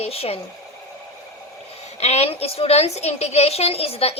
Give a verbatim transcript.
integration. And students, integration is the